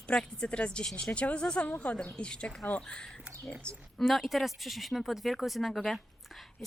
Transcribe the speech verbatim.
w praktyce teraz dziesięć leciało za samochodem i szczekało. Wiecie. No i teraz przyszliśmy pod wielką synagogę.